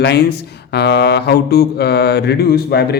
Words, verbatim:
lines, uh, how to uh, reduce vibration